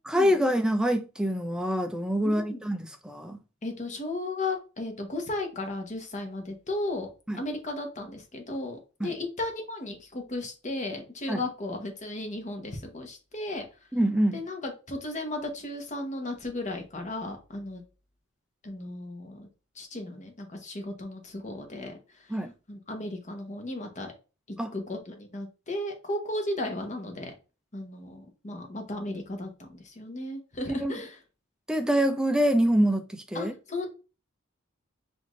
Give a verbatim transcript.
海外長いっていうのはどのぐらいいうん。たんですか？えっと、小学、えっと、ごさいからじゅっさいまでと、はい。アメリカだったんですけど、で、はい。一旦日本に帰国して、中はい。学校は普通に日本で過ごして、うんうで、ん。なんか突然また中さんの夏ぐらいから、あの、あの、父のね、なんか仕事の都合で、はい。あのアメリカの方にまた行あ、くことになって、高校時代はなので、あの、まあ、またアメリカだったんですよね。え、で、大学で日本戻ってきあ、て、その